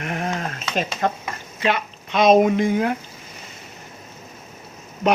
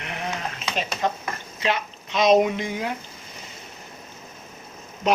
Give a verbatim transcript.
เสร็จครับกะเพราเนื้อ